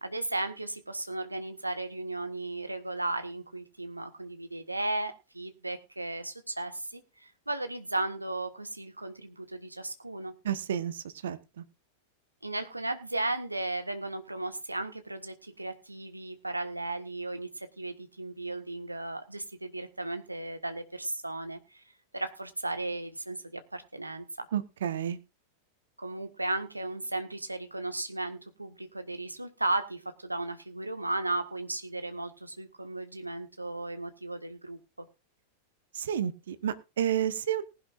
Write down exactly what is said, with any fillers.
Ad esempio, si possono organizzare riunioni regolari in cui il team condivide idee, feedback e successi, valorizzando così il contributo di ciascuno. Ha senso, certo. In alcune aziende vengono promossi anche progetti creativi paralleli o iniziative di team building eh, gestite direttamente dalle persone per rafforzare il senso di appartenenza. Okay. Comunque anche un semplice riconoscimento pubblico dei risultati fatto da una figura umana può incidere molto sul coinvolgimento emotivo del gruppo. Senti, ma, ehm, se